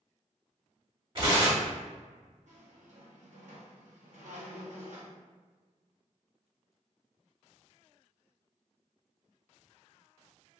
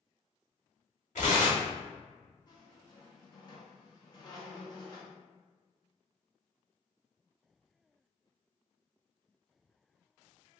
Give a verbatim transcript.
(no speech)